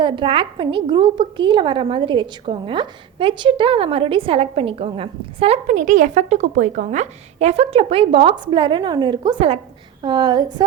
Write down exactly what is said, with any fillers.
Track பண்ணி group கீழே வர மாதிரி வச்சுக்கோங்க. வச்சுட்டு அதை மறுபடியும் செலக்ட் பண்ணிக்கோங்க. செலக்ட் பண்ணிவிட்டு எஃபெக்ட்டுக்கு போய்க்கோங்க. எஃபெக்டில் போய் பாக்ஸ் பிளருன்னு ஒன்று இருக்கும், செலக்ட்